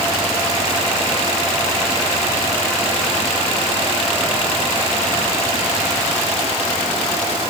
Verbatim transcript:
(no speech)